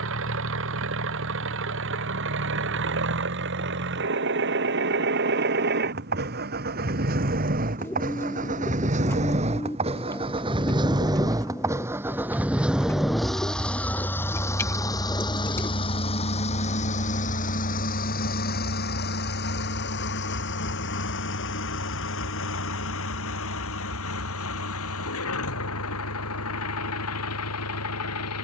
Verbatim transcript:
(no speech)